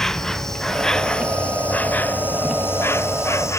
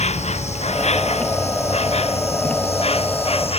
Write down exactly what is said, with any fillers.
(no speech)